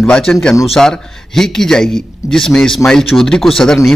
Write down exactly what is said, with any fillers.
निर्वाचन के अनुसार ही की जाएगी, जिसमें इस्माइल चौधरी को सदर नहीं